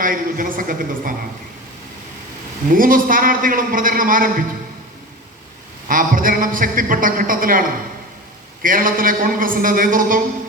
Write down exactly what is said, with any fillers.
ആയിരുന്നു ജനസംഘത്തിന്റെ സ്ഥാനാർത്ഥി. മൂന്ന് സ്ഥാനാർത്ഥികളും പ്രചരണം ആരംഭിച്ചു. ആ പ്രചരണം ശക്തിപ്പെട്ട ഘട്ടത്തിലാണ് കേരളത്തിലെ കോൺഗ്രസിന്റെ നേതൃത്വം